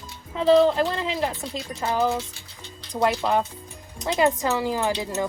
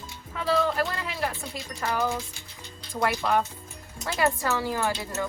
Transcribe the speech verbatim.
Although I went ahead and got some paper towels to wipe off. Like I was telling you, I didn't know